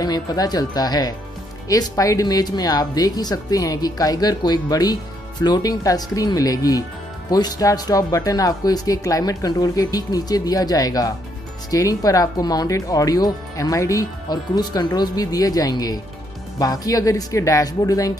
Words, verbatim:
में पता चलता है। इस स्पाइड इमेज में आप देख ही सकते हैं कि काइगर को एक बड़ी फ्लोटिंग टच स्क्रीन मिलेगी। पुश स्टार्ट स्टॉप बटन आपको इसके क्लाइमेट कंट्रोल के ठीक नीचे दिया जाएगा। स्टीयरिंग पर आपको mounted audio, M I D और क्रूज कंट्रोल्स भी दिए जाएंगे। बाकी अगर इसके डैशबोर्ड डिजाइन